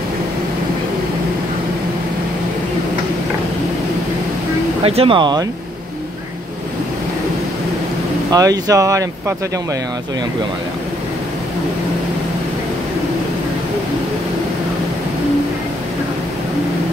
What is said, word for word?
哎，这门。啊，一十号连发车奖没啊，数量不够满了。